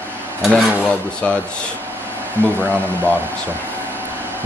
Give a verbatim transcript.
and then we'll weld the sides, move around on the bottom. So